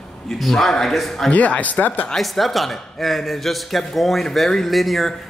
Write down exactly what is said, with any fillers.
You tried, I guess. I, yeah, I stepped, I stepped on it, and it just kept going very linear.